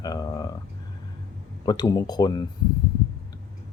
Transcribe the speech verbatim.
เอ่อวัตถุมงคล